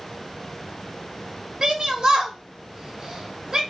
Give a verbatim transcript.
Leave me alone! Let